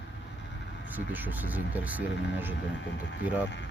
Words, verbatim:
Siti što se zainteresirani možete me kontaktirati.